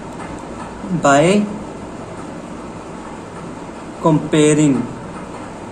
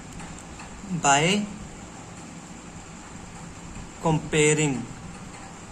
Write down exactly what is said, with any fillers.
by comparing